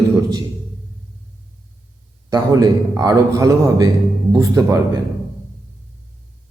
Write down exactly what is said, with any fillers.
ধরছি, তাহলে আরও ভালোভাবে বুঝতে পারবেন।